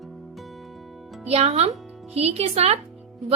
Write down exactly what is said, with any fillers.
या हम ही के साथ